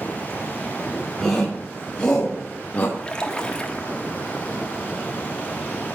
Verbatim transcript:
(no speech)